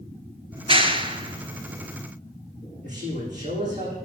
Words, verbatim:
If she would show us how